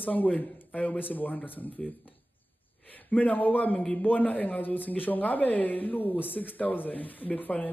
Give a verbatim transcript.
Sangweni ayobe sebo one hundred fifty. Mina ngokwami ngibona engazuthi ngisho ngabe lu six thousand bekufanele